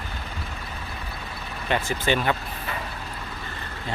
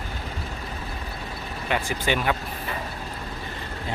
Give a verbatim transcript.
แปดสิบเซนครับ